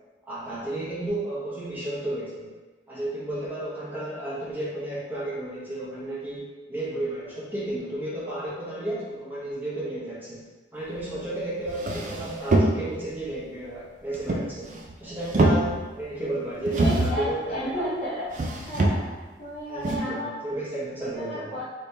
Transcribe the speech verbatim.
আর দার্জিলিং এ কিন্তু আহ, প্রচুর বিশেষত্ব রয়েছে। আর যেটা তুমি বলতে পারো ওখানকার আহ, তুমি যে বলে একটু আগে বললে যে ওখানে নাকি মেঘ ঘুরে বেড়ায়, সত্যি কিন্তু তুমি হয়তো পাহাড়ের উপর দাঁড়িয়ে আছো, তোমার নিচ দিয়ে তো মেঘ যাচ্ছে, মানে তুমি সচক্ষে দেখতে পাচ্ছ যে তোমার আহ, চোখের নিচে দিয়ে মেঘ আহ, ভেসে বেড়াচ্ছে। তো সেটা একটা আহ, কি বলবো আর যে আহ, একটা অ্যাডভেঞ্চার। হ্যাঁ, তুমি হয়তো পরিবেশ অ্যাডভেঞ্চার বলতে পারো।